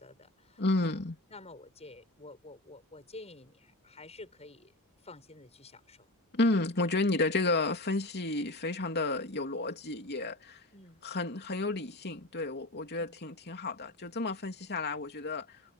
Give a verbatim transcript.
得的。嗯，那么我建我我我我建议你还是可以放心的去享受。嗯，我觉得你的这个分析非常的有逻辑，也嗯很很有理性。对，我我觉得挺挺好的。就这么分析下来，我觉得